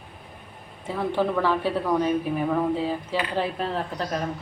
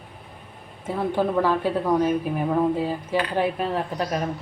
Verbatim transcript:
ਤੇ ਹੁਣ ਤੁਹਾਨੂੰ ਬਣਾ ਕੇ ਦਿਖਾਉਣੇ ਵੀ ਕਿਵੇਂ ਬਣਾਉਂਦੇ ਆ। ਤੇ ਆ ਫਰਾਈ ਪੈਨ ਰੱਖਤਾ ਗਰਮ